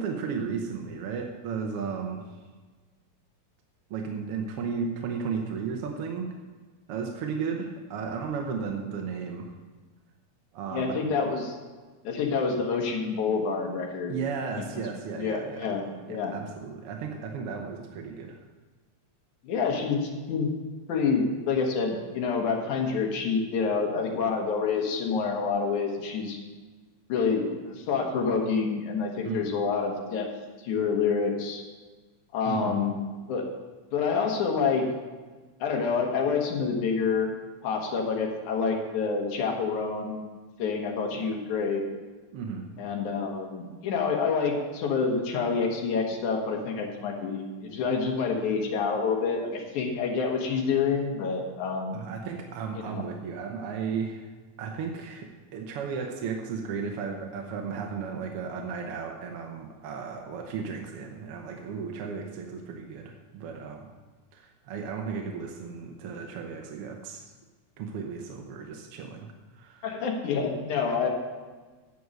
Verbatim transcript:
Pretty recently, right? That was um like in, in twenty twenty-three or something. That was pretty good. I, I don't remember the the name. Um, yeah, I think that was I think that was the Ocean Boulevard record. Yes, yes, yeah, yeah, yeah, yeah, yeah, absolutely. I think I think that was pretty good. Yeah, she's pretty. Like I said, you know, about Kind Church. She, you know, I think Lana Del Rey is similar in a lot of ways. She's really thought-provoking, and I think mm-hmm. there's a lot of depth to her lyrics. Um, but but I also like, I don't know, I, I like some of the bigger pop stuff. Like I, I like the Chappell Roan thing. I thought she was great. Mm-hmm. And um, you know, I, I like some of the Charlie X C X stuff, but I think I just might be, it's, I just might have aged out a little bit. Like I think I get what she's doing, but um, I think I'm, you know. I'm with you. I'm, I I think. Charlie X C X is great if I if I'm having a, like a, a night out and I'm uh well, a few drinks in and I'm like, ooh, Charlie X C X is pretty good, but um I, I don't think I could listen to Charlie X C X completely sober, just chilling. Yeah, no,